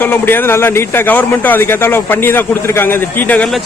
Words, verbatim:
சொல்ல முடியாது. நல்லா நீட்டா கவர்மெண்ட்டும் அதுக்கு ஏதாவது பண்ணி தான் கொடுத்துருக்காங்க. இந்த டி நகர்ல